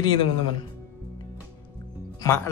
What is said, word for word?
Ini teman-teman. Makna